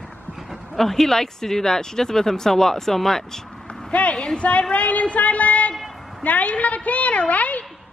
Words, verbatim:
Oh, he likes to do that. She does it with him so lot, so much. Okay, inside rein, inside leg. Now you have a canter, right?